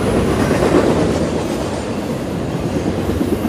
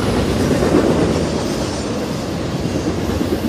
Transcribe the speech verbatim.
(no speech)